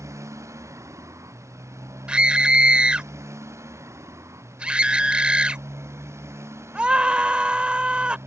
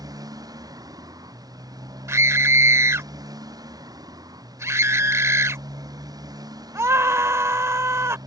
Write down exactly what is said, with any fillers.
(no speech)